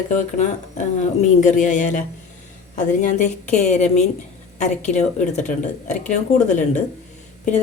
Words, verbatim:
ഒക്കെ വെക്കണ മീൻ കറി ആയാലോ അതിന് ഞാൻ ദേ കേരമീൻ അര കിലോ എടുത്തിട്ടുണ്ട്. അര കിലോ കൂടുതലുണ്ട്. പിന്നെ